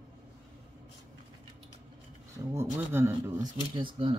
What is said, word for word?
So what we're gonna do is we're just gonna